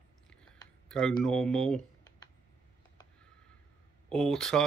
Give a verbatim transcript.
Go normal, auto.